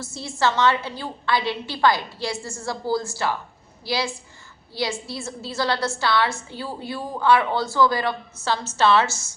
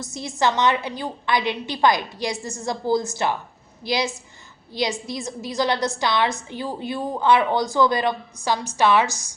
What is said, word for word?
see some are and you identify it. Yes, this is a pole star. Yes, yes, these these all are the stars. You you are also aware of some stars.